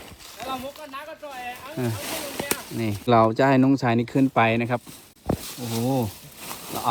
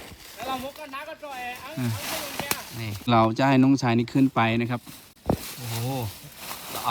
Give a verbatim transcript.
นี่เราจะให้น้องชายนี่ขึ้นไปนะครับโอ้โห